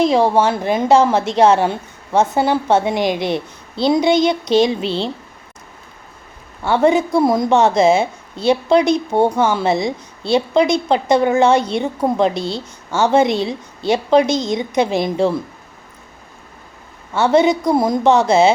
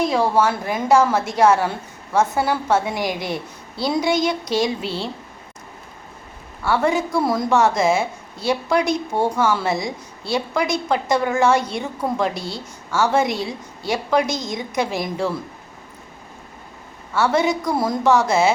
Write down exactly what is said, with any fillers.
யோவான் இரண்டாம் அதிகாரம் வசனம் பதினேழு. இன்றைய கேள்வி: அவருக்கு முன்பாக எப்படி போகாமல் எப்படிப்பட்டவர்களாய் இருக்கும்படி அவரில் எப்படி இருக்க வேண்டும்? அவருக்கு முன்பாக